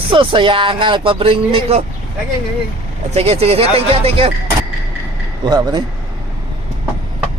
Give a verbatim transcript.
So, saya nga, nagpabring ni ko. Sige, sige. Sige, sige, sige. Thank you, thank you. Kuha ba na eh?